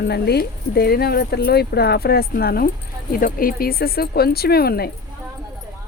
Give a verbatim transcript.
అండి దేవి నవరాత్రుల్లో ఇప్పుడు ఆఫర్ వేస్తున్నాను. ఇది ఈ పీసెస్ కొంచెమే ఉన్నాయి.